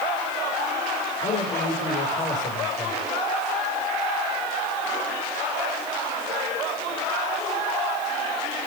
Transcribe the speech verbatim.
I don't believe you will tell us about that.